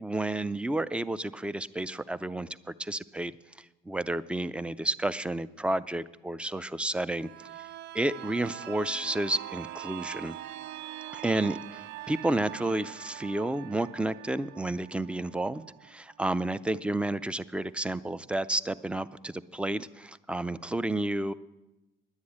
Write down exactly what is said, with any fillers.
when you are able to create a space for everyone to participate, whether it be in a discussion, a project, or social setting, it reinforces inclusion. And people naturally feel more connected when they can be involved. Um, and I think your manager is a great example of that, stepping up to the plate, um, including you